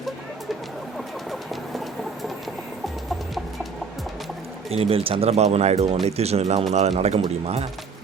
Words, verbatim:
இனிமேல் சந்திரபாபு நாயுடு நிதிஷும் இல்லாமல் உன்னால் நடக்க முடியுமா?